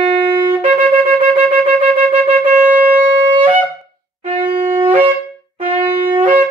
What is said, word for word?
(no speech)